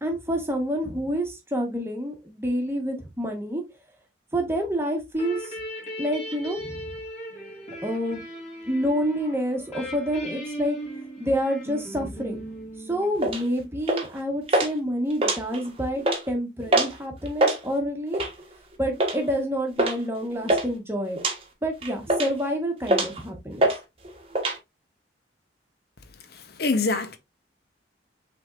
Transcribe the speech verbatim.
And for someone who is struggling daily with money, for them life feels like, you know uh, loneliness, or for them it's like they are just suffering. So maybe I would say money does buy temporary happiness or relief, but it does not buy long lasting joy. But yeah, survival kind of happiness. Exactly.